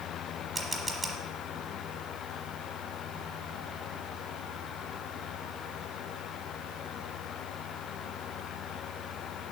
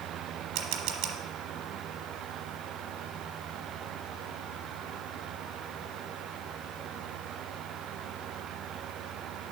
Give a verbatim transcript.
(no speech)